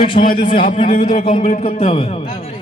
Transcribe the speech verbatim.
সময় দিয়েছি, হাফ মিনিটের ভিতরে কমপ্লিট করতে হবে।